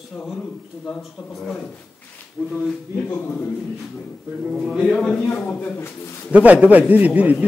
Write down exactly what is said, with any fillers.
Говорю, туда что поставить. Давай, давай, бери, бери.